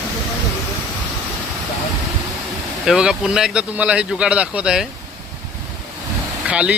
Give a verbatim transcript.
हे बघा पुन्हा एकदा तुम्हाला हे जुगाड दाखवत आहे. खाली